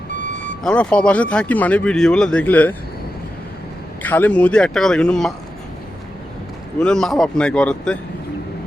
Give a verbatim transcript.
আমরা প্রবাসে থাকি মানে ভিডিওগুলো দেখলে খালি মুদি একটা কথা, কিন্তু মা এগুলোর মা বাপ নাই করতে,